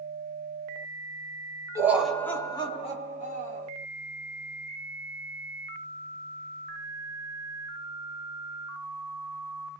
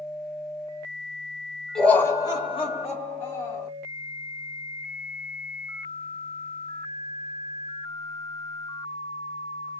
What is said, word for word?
(no speech)